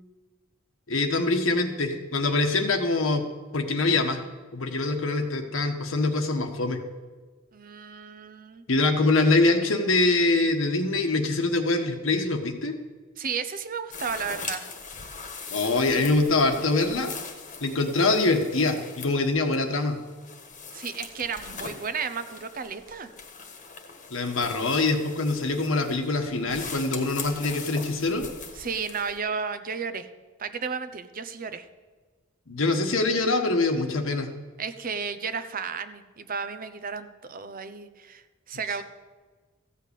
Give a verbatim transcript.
Y tan brígidamente. Cuando aparecían era como porque no había más. O porque los otros canales te- estaban pasando cosas más fome. Mm, Y de como las live action de, de Disney, los hechiceros de Waverly Place, ¿los viste? sí, ese sí me gustaba, la verdad. Oh, y a mí me gustaba harto verla. La encontraba divertida y como que tenía buena trama. Sí, es que era muy buena, además duró caleta. La embarró y después cuando salió como la película final, cuando uno nomás tenía que ser hechicero, Sí, no, yo, yo lloré. ¿Para qué te voy a mentir? Yo sí lloré. yo no sé si habré llorado, pero me dio mucha pena. Es que yo era fan y para mí me quitaron todo ahí. Se acabó.